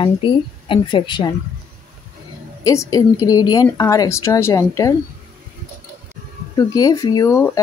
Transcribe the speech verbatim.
anti-infection. Its ingredients are extra gentle to give you